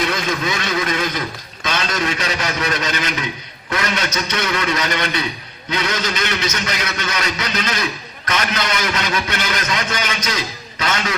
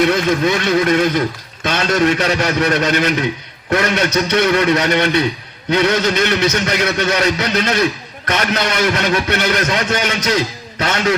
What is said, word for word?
ఈరోజు రోడ్లు కూడా ఈరోజు తాండూరు వికారాబాద్ రోడ్ కానివ్వండి, కోరంగల్ చింతూరు రోడ్డు కానివ్వండి, ఈ రోజు నీళ్లు మిషన్ భగీరథ ద్వారా ఇబ్బంది ఉన్నది. కాకినాడ మనకు ముప్పై నలభై సంవత్సరాల నుంచి తాండూరు